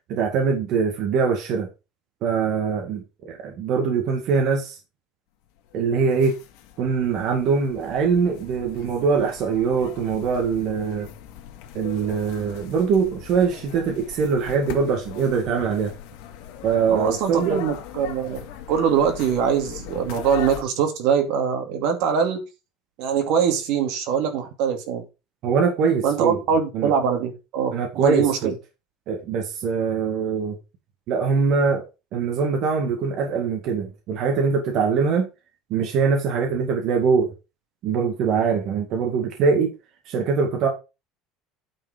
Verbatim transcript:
بتعتمد في البيع والشراء. ف برضه بيكون فيها ناس اللي هي ايه، يكون عندهم علم ب- بموضوع الاحصائيات وموضوع ال ال برضه شويه الشيتات الاكسل والحاجات دي برضه عشان يقدر يتعامل عليها. هو اصلا طبيعي فالافضل. انك كله دلوقتي عايز موضوع المايكروسوفت ده يبقى يبقى انت على الاقل يعني كويس فيه، مش هقول لك محترف يعني. هو انا كويس فانت برضه فيه، حاول انا تلعب على دي. اه انا امال ايه كويس المشكله؟ فيه. بس آه، لا هما النظام بتاعهم بيكون اتقل من كده، والحاجات اللي انت بتتعلمها مش هي نفس الحاجات اللي انت بتلاقيها جوه. برضه تبقى عارف يعني، انت برضه بتلاقي في شركات القطاع